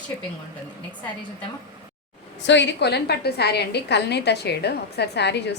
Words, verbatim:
Shipping ఉంటుంది. Next sari చూద్దామా. So ఇది కొలన్ పట్టు శారీ అండి, కల్నేత షేడ్. ఒకసారి శారీ చూసి